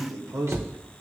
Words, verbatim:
posted.